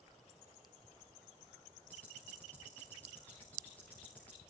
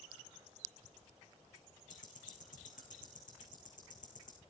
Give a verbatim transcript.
(no speech)